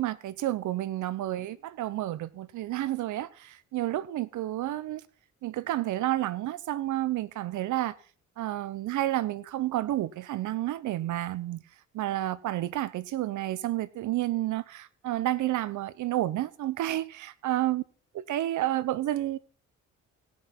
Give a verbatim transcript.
Mà cái trường của mình nó mới bắt đầu mở được một thời gian rồi á, nhiều lúc mình cứ, ơ, mình cứ cảm thấy lo lắng á, xong, ơ, mình cảm thấy là, ờ, hay là mình không có đủ cái khả năng á để mà mà là quản lý cả cái trường này, xong rồi tự nhiên, ơ, ờ, đang đi làm, ờ, yên ổn á, xong cái, ờ, cái, ờ, bỗng dưng